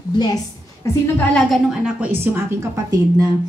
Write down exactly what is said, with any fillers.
blessed. Kasi nag-aalaga ng anak ko is yung aking kapatid na